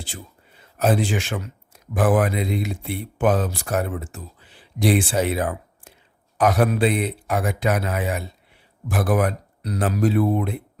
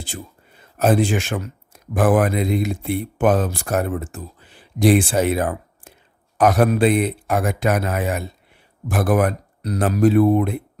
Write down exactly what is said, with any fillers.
ച്ചു. അതിനുശേഷം ഭഗവാൻ അരികിലെത്തി പാദനമസ്കാരമെടുത്തു. ജയ് സായിരാം. അഹന്തയെ അകറ്റാനായാൽ ഭഗവാൻ നമ്മിലൂടെ